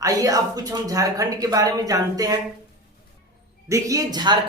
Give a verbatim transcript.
आइए अब कुछ हम झारखंड के बारे में जानते हैं। देखिए झारखंड